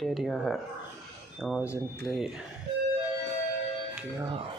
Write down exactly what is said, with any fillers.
Area है। I was in play किया।